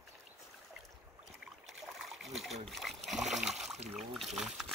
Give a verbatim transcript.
Looks like maybe pretty old there.